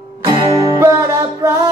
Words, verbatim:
But I